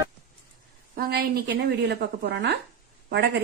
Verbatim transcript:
வாங்க இன்னைக்கு என்ன வீடியோல பார்க்க போறோம்னா வடகறி